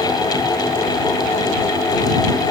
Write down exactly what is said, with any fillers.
(no speech)